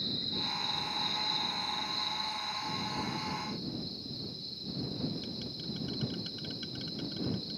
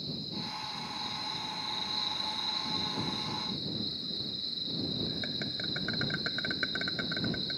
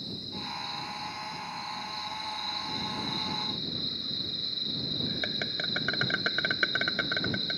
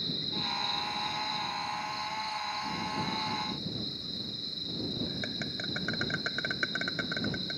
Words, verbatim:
(no speech)